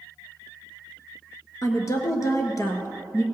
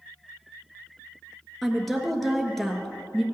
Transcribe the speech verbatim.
I'm a double-dyed dub.